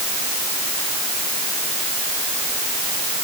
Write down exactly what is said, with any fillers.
(no speech)